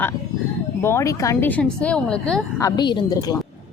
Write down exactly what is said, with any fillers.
பாடி கண்டிஷன்ஸே உங்களுக்கு அப்படி இருந்திருக்கலாம்.